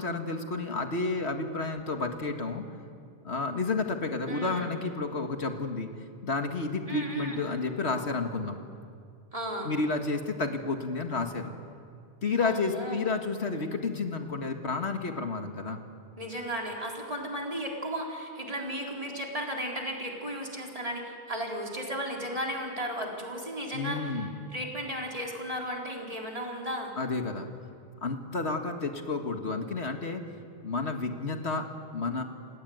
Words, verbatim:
సమాచారం తెలుసుకొని అదే అభిప్రాయంతో బతికేయటం ఆహ్, నిజంగా తప్పే కదా! ఉదాహరణకి ఇప్పుడు ఒక ఒక జబ్బుంది. దానికి ఇది ట్రీట్మెంట్ అని చెప్పి రాసారనుకుందాం. ఆ! మీరిలా చేస్తే తగ్గిపోతుంది అని రాసారు. తీరా చేసి తీరా చూస్తే అది వికటించిందనుకోండి, అది ప్రాణానికే ప్రమాదం కదా! నిజంగానే. అసలు కొంతమంది ఎక్కువ ఇట్లా మీకు మీరు చెప్పారు కదా! ఇంటర్నెట్ ఎక్కువ యూజ్ చేస్తానని. అలా యూజ్ చేసేవాళ్ళు నిజంగానే ఉంటారు. అది చూసి నిజంగా హ్మ్. ట్రీట్మెంట్ ఏమైనా చేసుకున్నారు అంటే ఇంకేమైనా ఉందా? అదే కదా! అంత దాకా తెచ్చుకోకూడదు. అందుకనే అంటే మన విజ్ఞత, మన